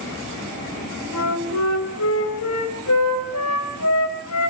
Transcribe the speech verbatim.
(no speech)